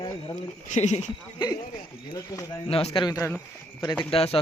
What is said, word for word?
नमस्कार मित्रांनो, परत एकदा